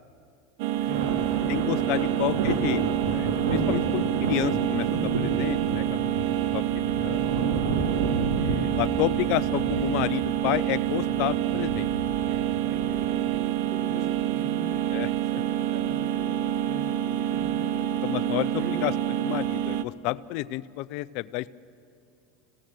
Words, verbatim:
tem que gostar de qualquer jeito, né? Principalmente quando criança começa a estar presente, né, com a sua vida. A tua obrigação como marido, pai, é gostar do presente. É. São as maiores obrigações do marido, é gostar do presente que você recebe da esposa.